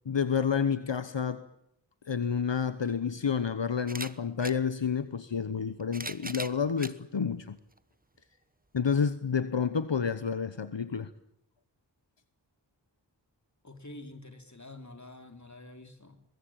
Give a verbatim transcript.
de verla en mi casa en una televisión a verla en una pantalla de cine, pues sí es muy diferente. Y la verdad lo disfruté mucho. Entonces, de pronto podrías ver esa película. Ok, Interestelar, no la, no la había visto.